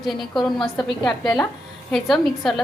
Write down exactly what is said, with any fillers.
जेणेकरून मस्तपैकी आपल्याला ह्याचं मिक्सरला